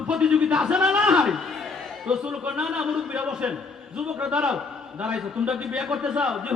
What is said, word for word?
প্রতিযোগিতা আছে না না হারি রাসূল কো না না মুরব্বিরা বসেন যুবকরা দাঁড়াও দাঁড়াইছো তোমরা কি বিয়ে করতে চাও